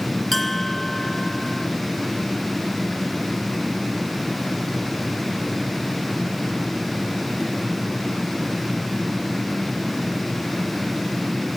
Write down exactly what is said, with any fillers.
(no speech)